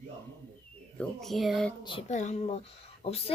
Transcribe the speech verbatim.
여기에 집을 한번 없애